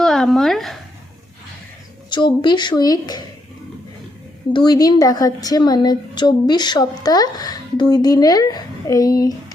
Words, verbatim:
তো আমার চব্বিশ উইক দুই দিন দেখাচ্ছে, মানে চব্বিশ সপ্তাহ দুই দিনের এই